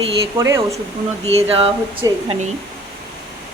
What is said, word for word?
ইয়ে করে ওষুধগুলো দিয়ে দেওয়া হচ্ছে এখানেই।